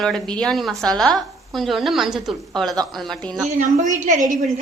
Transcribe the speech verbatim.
நம்மளோட பிரியாணி மசாலா, கொஞ்சோண்டு மஞ்சத்தூள், அவ்வளவுதான். அது மட்டும் தான். இது நம்ம வீட்ல ரெடி பண்ற